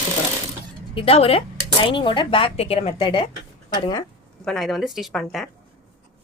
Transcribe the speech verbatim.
சூப்பராக. இதுதான் ஒரு லைனிங்கோட பேக் தைக்கிற மெத்தடு பாருங்கள். இப்போ நான் இதை வந்து ஸ்டிச் பண்ணிட்டேன்.